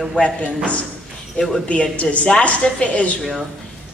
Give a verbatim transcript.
weapons. It would be a disaster for Israel.